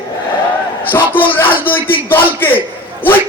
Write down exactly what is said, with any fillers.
সকল রাজনৈতিক দলকে